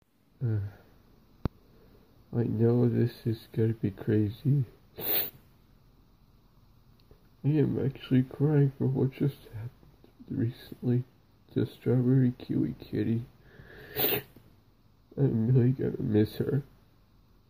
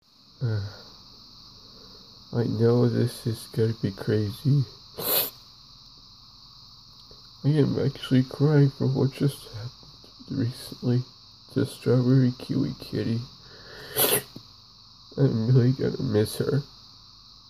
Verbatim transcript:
Uh, I know this is gonna be crazy. I am actually crying for what just happened recently to Strawberry Kiwi Kitty. I'm really gonna miss her.